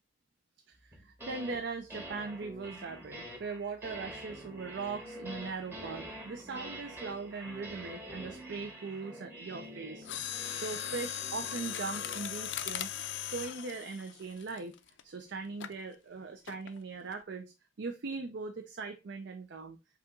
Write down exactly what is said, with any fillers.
Then there is Japan River Zabre, where water rushes over rocks in a narrow path. The sound is loud and rhythmic, and the spray cools at your face. So fish often jump in these streams, showing their energy and life. So standing there, uh, standing near rapids, you feel both excitement and calm.